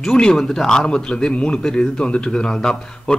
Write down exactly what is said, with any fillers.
ஜூலியை வந்துட்டு ஆரம்பத்துல இருந்தே மூணு பேர் எதிர்த்து வந்துட்டு இருக்கிறதுனால தான்